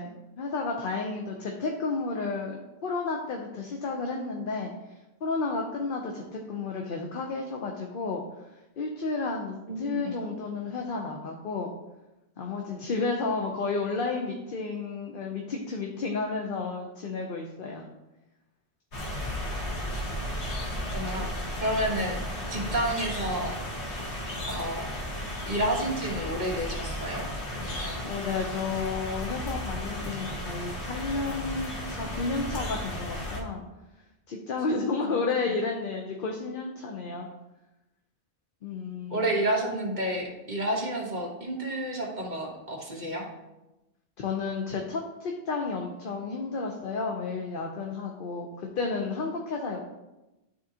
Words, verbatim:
회사가 다행히도 재택근무를 코로나 때부터 시작을 했는데 코로나가 끝나도 재택근무를 계속 하게 해줘가지고 일주일에 한 이틀 정도는 회사 나가고 나머지는 집에서 거의 온라인 미팅을 미팅 투 미팅 하면서 지내고 있어요. 그러면은 직장에서 어, 일하신 지는 오래되셨어요? 네, 저 회사 다니는 거의 팔 년 차, 구 년 차가 된 것 같아요. 직장을 정말 오래 일했네요. 이제 거의 십 년 차네요. 음... 오래 일하셨는데 일하시면서 힘드셨던 거 없으세요? 저는 제 첫 직장이 엄청 힘들었어요. 매일 야근하고 그때는 한국 회사였고